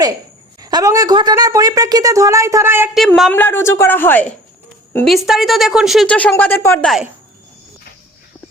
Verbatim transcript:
এবং এই ঘটনার পরিপ্রেক্ষিতে ধলাই থানায় একটি মামলা রুজু করা হয়। বিস্তারিত দেখুন শিলচর সংবাদের পর্দায়।